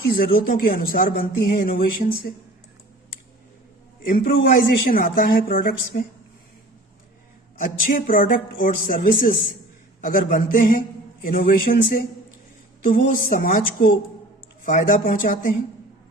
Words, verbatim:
की जरूरतों के अनुसार बनती हैं इनोवेशन से। इम्प्रोवाइजेशन आता है प्रोडक्ट्स में। अच्छे प्रोडक्ट और सर्विसेज अगर बनते हैं इनोवेशन से तो वो समाज को फायदा पहुंचाते हैं।